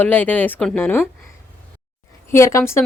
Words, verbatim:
బౌల్లో అయితే వేసుకుంటున్నాను. Here comes the